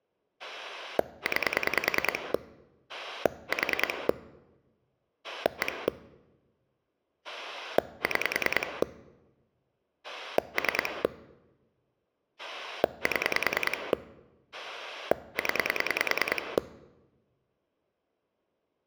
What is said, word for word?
(no speech)